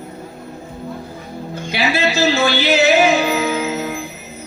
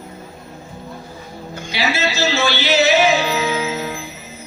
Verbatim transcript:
ਕਹਿੰਦੇ ਤੂੰ ਲੋਈਏ